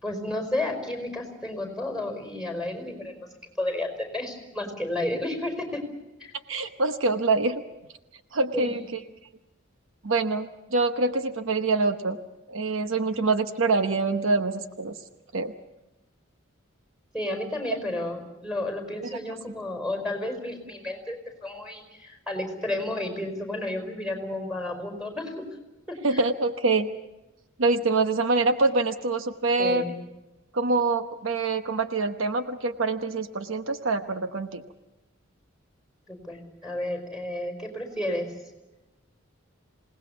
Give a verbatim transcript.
Pues no sé, aquí en mi casa tengo todo y al aire libre no sé qué podría tener más que el aire libre. Más que Outlier. Ok, ok. Sí. Bueno, yo creo que sí preferiría lo otro. Eh, soy mucho más de explorar y de aventurarme esas cosas, creo. Sí, a mí también, pero lo, lo pienso Pero yo casi. como, o tal vez mi, mi mente se fue muy al extremo y pienso, bueno, yo viviría como un vagabundo, ¿no? Ok, lo viste más de esa manera. Pues bueno, estuvo súper Sí, como eh, combatido el tema porque el cuarenta y seis por ciento está de acuerdo contigo. súper. A ver, eh, ¿qué prefieres?